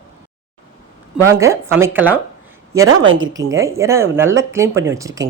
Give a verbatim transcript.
வாங்க சமைக்கலாம். எறா வாங்கியிருக்கீங்க. எறா நல்லா க்ளீன் பண்ணி வச்சுருக்கீங்க.